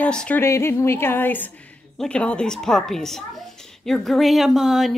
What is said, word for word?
Yesterday, didn't we, guys? Look at all these puppies. Your grandma and